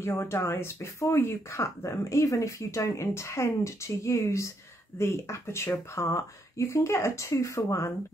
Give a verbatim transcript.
your dies before you cut them, even if you don't intend to use the aperture part, you can get a two for one.